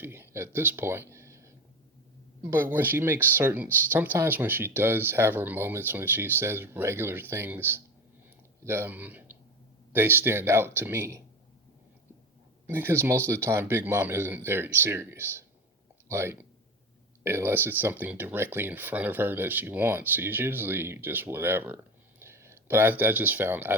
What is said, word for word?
at this point. But when she makes certain, sometimes when she does have her moments when she says regular things, um, they stand out to me. Because most of the time, Big Mom isn't very serious. Like, unless it's something directly in front of her that she wants, she's usually just whatever. But I, I just found, I